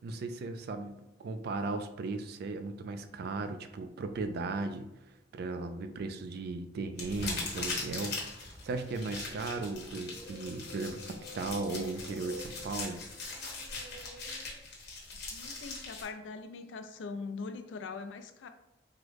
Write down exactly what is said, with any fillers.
Não sei se você sabe comparar os preços, se é muito mais caro, tipo, propriedade, para ver preços de terreno, de aluguel. Você acha que é mais caro que, que, por exemplo, capital ou interior de São Paulo? Dizem que a parte da alimentação no litoral é mais cara.